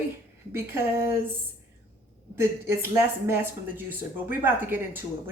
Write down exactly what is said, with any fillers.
because the it's less mess from the juicer. But we're about to get into it.